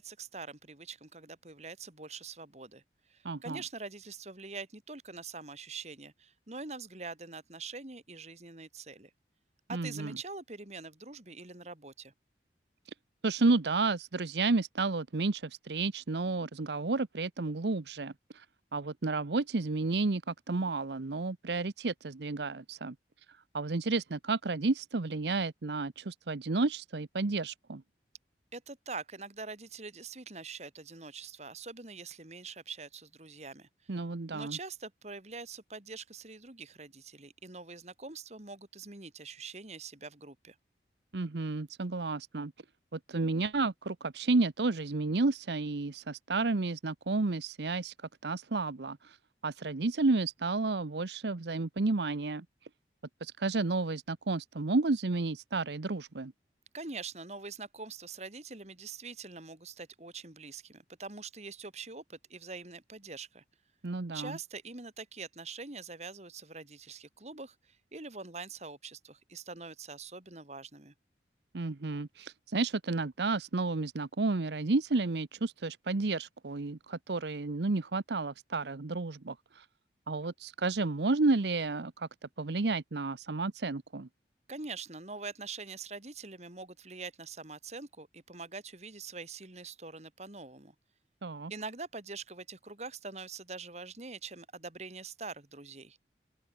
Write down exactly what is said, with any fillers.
к старым привычкам, когда появляется больше свободы. Ага. Конечно, родительство влияет не только на самоощущение, но и на взгляды на отношения и жизненные цели. А ты Мгм. замечала перемены в дружбе или на работе? Слушай, ну да, с друзьями стало вот меньше встреч, но разговоры при этом глубже. А вот на работе изменений как-то мало, но приоритеты сдвигаются. А вот интересно, как родительство влияет на чувство одиночества и поддержку? Это так, иногда родители действительно ощущают одиночество, особенно если меньше общаются с друзьями. Ну вот да. Но часто проявляется поддержка среди других родителей, и новые знакомства могут изменить ощущение себя в группе. Мгм, согласна. Вот у меня круг общения тоже изменился, и со старыми знакомыми связь как-то ослабла, а с родителями стало больше взаимопонимания. Вот подскажи, новые знакомства могут заменить старые дружбы? Конечно, новые знакомства с родителями действительно могут стать очень близкими, потому что есть общий опыт и взаимная поддержка. Ну да. Часто именно такие отношения завязываются в родительских клубах или в онлайн-сообществах и становятся особенно важными. Мгм. Знаешь, вот иногда с новыми знакомыми родителями чувствуешь поддержку, и которой, ну, не хватало в старых дружбах. А вот скажи, можно ли как-то повлиять на самооценку? Конечно, новые отношения с родителями могут влиять на самооценку и помогать увидеть свои сильные стороны по-новому. Так. Иногда поддержка в этих кругах становится даже важнее, чем одобрение старых друзей.